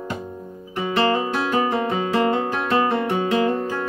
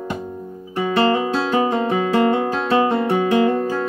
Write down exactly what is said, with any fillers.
(no speech)